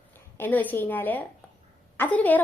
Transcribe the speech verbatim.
എന്ന് വെച്ച് കഴിഞ്ഞാൽ അതൊരു വേറെ